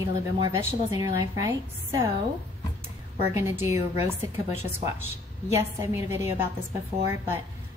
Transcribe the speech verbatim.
Need a little bit more vegetables in your life, right? So we're gonna do roasted kabocha squash. Yes, I've made a video about this before, but